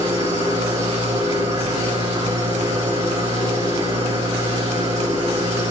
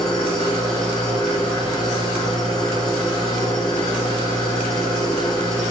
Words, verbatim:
(no speech)